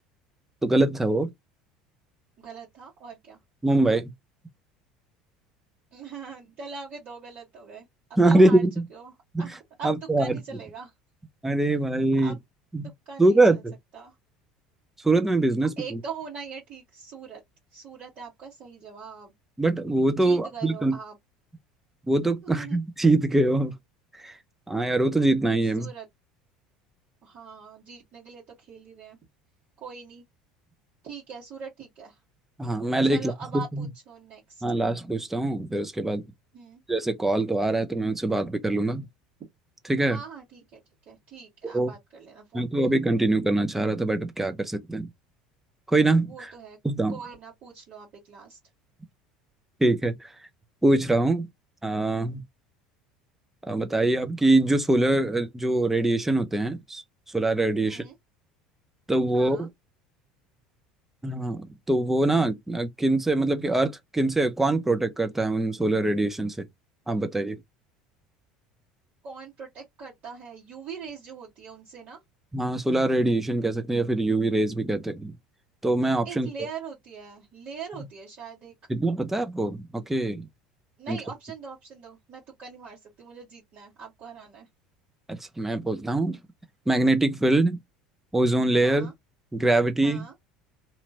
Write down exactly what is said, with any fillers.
तो गलत था वो। गलत था और क्या? मुंबई। चलो आपके दो गलत हो गए। अब तो अरे। हार चुके हो। अब अब तो तुक्का यार। नहीं चलेगा। अरे भाई। अब तुक्का नहीं चल सूरत। सकता। सूरत में बिजनेस। एक तो होना ही है ठीक। सूरत। सूरत है आपका सही जवाब। बट वो तो जीत गए हो आप। वो तो जीत गए हो। हाँ यार, वो तो जीतना ही है। सूरत। हाँ जीतने के लिए तो खेल ही रहे हैं। कोई नहीं। ठीक है सूरत ठीक है। हाँ, मैं एक चलो लास्ट अब आप पूछता हूँ। पूछो हाँ, नेक्स्ट। लास्ट पूछता हूँ, फिर उसके बाद हम्म। जैसे कॉल तो आ रहा है तो मैं उनसे बात भी कर लूंगा। ठीक है। हाँ हाँ ठीक है ठीक है ठीक है आप तो बात कर लेना मैं फोन तो पे। अभी कंटिन्यू करना चाह रहा था, बट अब क्या कर सकते हैं। कोई ना। वो तो है। पूछता हूँ। कोई ना पूछ लो आप एक लास्ट। ठीक है। पूछ रहा हूँ। आ, आ, बताइए, आपकी जो सोलर जो रेडिएशन होते हैं, सोलर रेडिएशन, हम्म। तो वो, हाँ। हाँ, तो वो ना किन से, मतलब कि अर्थ किन से, कौन प्रोटेक्ट करता है उन सोलर रेडिएशन से? आप बताइए। कौन प्रोटेक्ट करता है? यूवी रेज जो होती है उनसे ना। हाँ, सोलर रेडिएशन कह सकते हैं या फिर यूवी रेज भी कहते हैं। तो मैं एक ऑप्शन, लेयर होती है। लेयर होती है शायद एक। इतना पता है आपको? ओके। नहीं इंटरेस्टिंग। ऑप्शन दो ऑप्शन दो मैं तुक्का नहीं मार सकती मुझे जीतना है आपको हराना है। अच्छा, मैं बोलता हूँ। मैग्नेटिक फील्ड, ओजोन लेयर, हाँ। ग्रेविटी, हाँ।